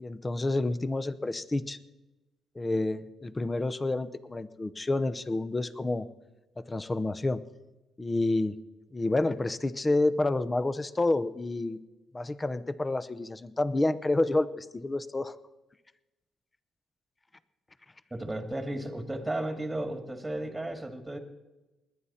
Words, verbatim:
y entonces el último es el Prestige. Eh, el primero es obviamente como la introducción, el segundo es como la transformación. Y, y bueno, el Prestige eh, para los magos es todo, y básicamente para la civilización también, creo yo, el Prestige lo es todo. No, pero usted, usted está metido, usted se dedica a eso, tú te